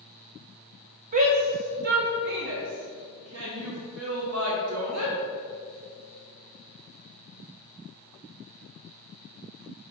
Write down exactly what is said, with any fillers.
Mister Penis, can you fill my donut?